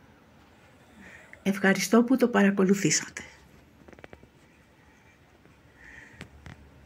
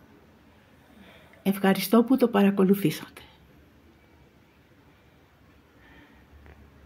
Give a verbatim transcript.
Ευχαριστώ που το παρακολουθήσατε.